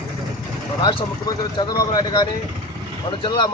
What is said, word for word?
రాష్ట్ర ముఖ్యమంత్రి చంద్రబాబు నాయుడు కానీ మన జిల్లా